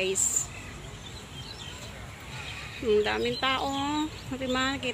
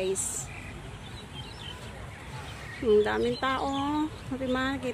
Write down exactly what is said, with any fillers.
Guys, ang daming tao. Pati mga